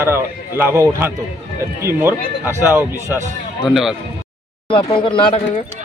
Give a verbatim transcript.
लाभ उठातु ये मोर आशा और विश्वास। धन्यवाद।